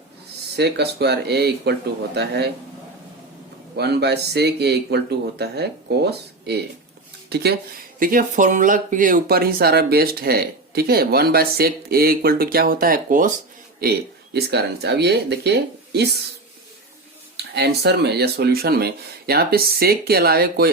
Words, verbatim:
Sec square A equal to होता है one by sec A equal to होता है कोस ए। ठीक है, देखिए फॉर्मूला के ऊपर ही सारा बेस्ड है। ठीक है, one by sec A equal to क्या होता है कोस ए, इस कारण से। अब ये देखिए इस आंसर में या सॉल्यूशन में यहाँ पे सेक के अलावे कोई